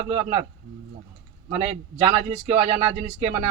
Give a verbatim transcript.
আপনার মানে জানা জিনিসকে অজানা জিনিসকে মানে